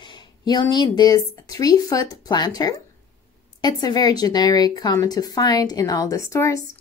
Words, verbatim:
You'll need this three foot planter. It's a very generic, common to find in all the stores.